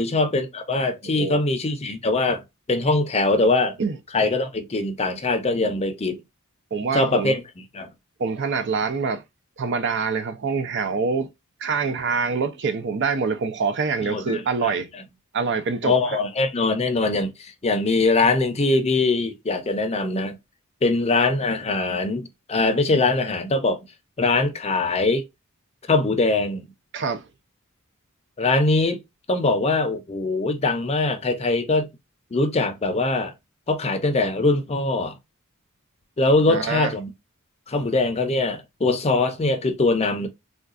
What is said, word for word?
ชอบเป็นแบบว่าที่เขามีชื่อเสียงแต่ว่าเป็นห้องแถวแต่ว่าใครก็ต้องไปกินต่างชาติก็ยังไปกินผมว่าชอบประเภทไหนครับผมถนัดร้านแบบธรรมดาเลยครับห้องแถวข้างทางรถเข็นผมได้หมดเลยผมขอแค่อย่างเดียวคืออร่อยอร่อยเป็นจบแน่นอนแน่นอนอย่างอย่างมีร้านหนึ่งที่พี่อยากจะแนะนำนะเป็นร้านอาหารอ่าไม่ใช่ร้านอาหารต้องบอกร้านขายข้าวหมูแดงครับร้านนี้ต้องบอกว่าโอ้โหดังมากใครๆก็รู้จักแบบว่าเขาขายตั้งแต่รุ่นพ่อแล้วรสชาติของข้าวหมูแดงเขาเนี่ยตัวซอสเนี่ยคือตัวนำ